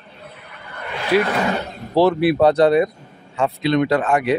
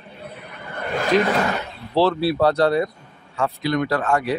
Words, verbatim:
ঠিক বর্মি বাজারের half kilometre আগে